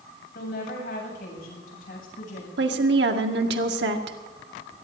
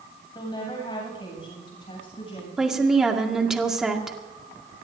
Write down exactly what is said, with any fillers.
Place in the oven until set.